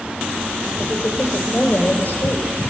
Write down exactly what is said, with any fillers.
But if you think of nowhere in the street,